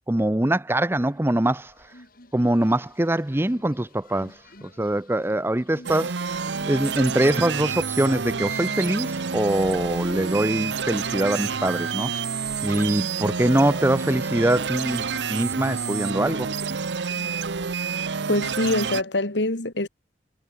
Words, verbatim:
como una carga, ¿no? Como nomás, como nomás quedar bien con tus papás. O sea, eh, ahorita estás en- entre esas dos opciones de que o soy feliz o le doy felicidad a mis padres, ¿no? ¿Y por qué no te das felicidad a ti misma estudiando algo? Pues sí, o sea, tal vez es